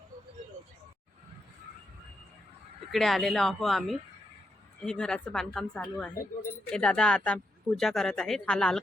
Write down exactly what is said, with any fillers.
इकडे आलेलो आहो आम्ही. हे घराचं बांधकाम चालू आहे. हे दादा आता पूजा करत आहेत. हा लाल